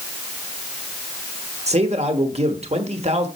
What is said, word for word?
Say that I will give twenty thousand